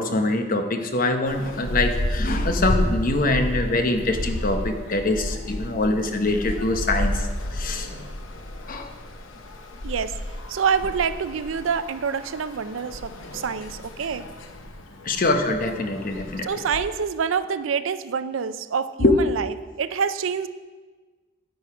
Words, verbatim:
so many topics. So I want uh, like uh, some new and uh, very interesting topic that is you know always related to science. Yes. So I would like to give you the introduction of wonders of science. Okay. Sure, sure, definitely, So definitely. science is one of the greatest wonders of human life. It has changed